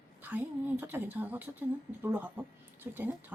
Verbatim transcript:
다행히 첫째 괜찮아서 첫째는 놀러 가고, 둘째는